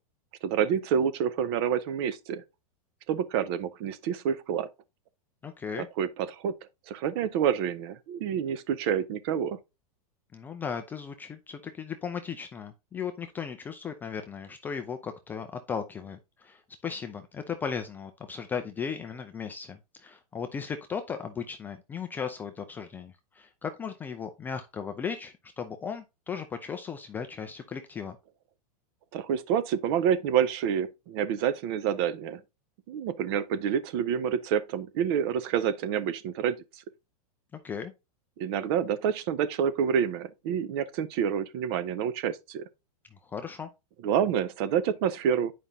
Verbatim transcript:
что традиции лучше формировать вместе, чтобы каждый мог внести свой вклад. Окей. Такой подход сохраняет уважение и не исключает никого. Ну да, это звучит все-таки дипломатично. И вот никто не чувствует, наверное, что его как-то отталкивает. Спасибо. Это полезно, вот, обсуждать идеи именно вместе. А вот если кто-то обычно не участвует в обсуждениях, как можно его мягко вовлечь, чтобы он тоже почувствовал себя частью коллектива? В такой ситуации помогают небольшие, необязательные задания. Ну, например, поделиться любимым рецептом или рассказать о необычной традиции. Окей. Иногда достаточно дать человеку время и не акцентировать внимание на участии. Ну, хорошо. Главное– создать атмосферу,